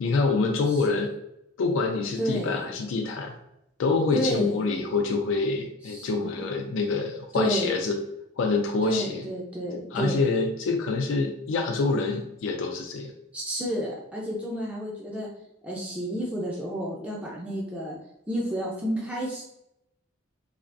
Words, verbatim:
你看我们中国人，不管你是地板还对。是地毯，都会进屋对。里以后就会呃就呃那个换鞋对。子，换成拖对鞋，对对而对。且这可能是亚洲人也都是这样。是，而且中国人还会觉得，呃，洗衣服的时候要把那个衣服要分开洗。